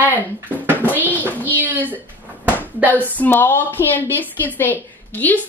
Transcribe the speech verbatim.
Um, we use those small canned biscuits that used